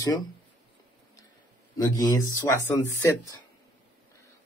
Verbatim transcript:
Nous avons soixante-sept